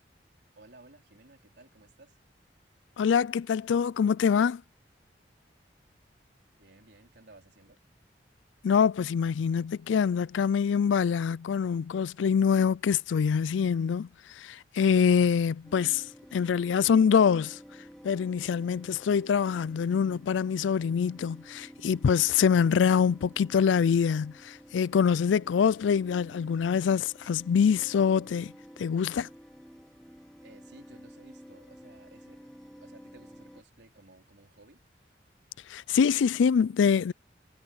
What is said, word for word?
Hola, hola, Jimena, ¿qué tal? ¿Cómo estás? Hola, ¿qué tal todo? ¿Cómo te va? Bien, bien, ¿qué andabas haciendo? No, pues imagínate que ando acá medio embalada con un cosplay nuevo que estoy haciendo. Eh, pues en realidad son dos, pero inicialmente estoy trabajando en uno para mi sobrinito y pues se me ha enredado un poquito la vida. Eh, ¿conoces de cosplay? ¿Al- ¿Alguna vez has, has visto? ¿Te, te gusta? Eh, sí, yo los he visto, o sea, ese, o sea, ¿a ti te gusta hacer cosplay como, como un hobby? Sí, sí, sí.